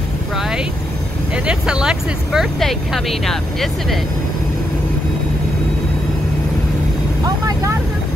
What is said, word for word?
right? And it's Alexa's birthday coming up, isn't it? Oh my God,